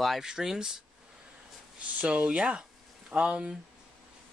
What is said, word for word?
live streams. So yeah, um,